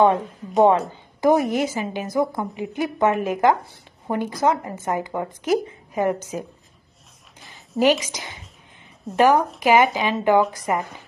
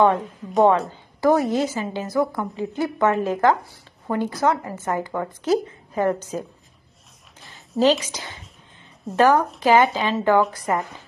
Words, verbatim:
Ball ball, तो ये sentence वो कंप्लीटली पढ़ लेगा फोनिक्स और इनसाइट वर्ड्स की हेल्प से। Next, the cat and dog set.